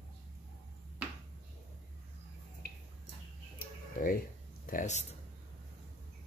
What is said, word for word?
Okay, test.